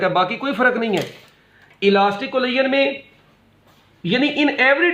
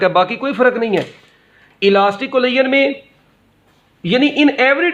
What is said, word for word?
बाकी कोई फर्क नहीं है। इलास्टिक कोलेजन में यानी इन एवरी